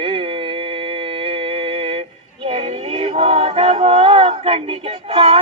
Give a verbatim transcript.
ಎಲ್ಲಿ ಹೋದವೋ ಕಣ್ಣಿಗೆ